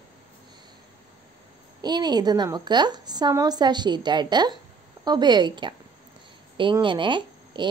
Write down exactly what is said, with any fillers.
ഇനി ഇത് നമുക്ക് സമോസ ഷീറ്റായിട്ട് ഉപയോഗിക്കാം. എങ്ങനെ